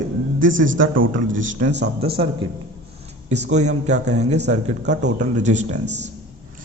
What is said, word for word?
This is the total resistance of the circuit. इसको ही हम क्या कहेंगे, सर्किट का टोटल रेजिस्टेंस।